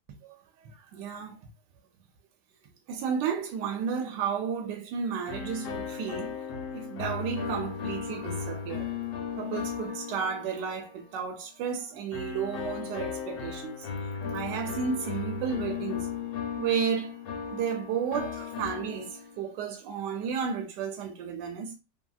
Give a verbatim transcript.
Yeah. I sometimes wonder how different marriages would feel if dowry completely disappeared. Couples could start their life without stress, any loans or expectations. I have seen simple weddings where they both families focused only on rituals and togetherness.